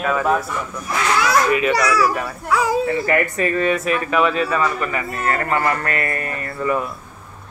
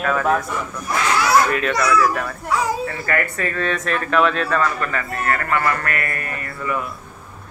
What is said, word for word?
Cover చేసుకుంటున్నాను, video cover చేద్దామని. నేను కైట్స్ ఎగిరేసి కవర్ చేద్దాం అనుకున్నాను, కానీ మా మమ్మీ ఇందులో